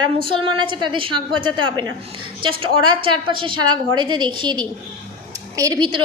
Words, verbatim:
যারা মুসলমান আছে তাদের শাঁখ বাজাতে হবে না, জাস্ট অড়ার চারপাশে সারা ঘরেতে দেখিয়ে দিন। এর ভিতরে